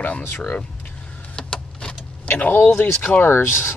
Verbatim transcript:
down this road. And all these cars